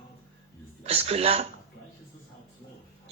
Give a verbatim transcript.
Parce que là,